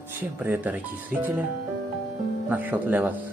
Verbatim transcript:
Всем привет, дорогие зрители! Наш шот для вас